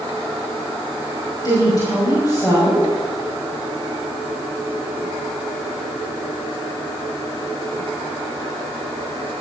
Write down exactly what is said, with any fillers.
Did he tell you so?